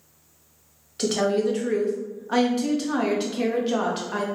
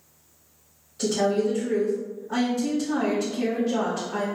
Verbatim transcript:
To tell you the truth, I am too tired to care a jot. I